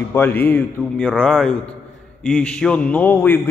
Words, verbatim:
болеют и умирают, и еще новые